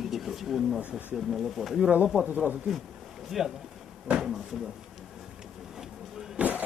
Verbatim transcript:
У наша ще одна лопата. Юра, лопату зразу кинь. Зв'язано. Ось у нас, так.